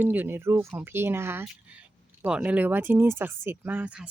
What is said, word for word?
ขึ้นอยู่ในรูปของพี่นะคะบอกได้เลยว่าที่นี่ศักดิ์สิทธิ์มากค่ะ